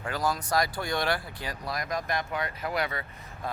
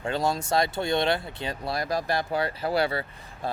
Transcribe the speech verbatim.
right alongside Toyota. I can't lie about that part. However, uh,